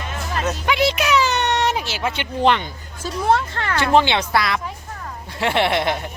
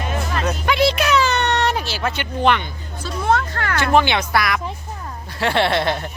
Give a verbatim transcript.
สวัสดีค่ะนางเอกว่าชุดม่วงชุดม่วงค่ะชุดม่วงเหนียวซับใช่ค่ะ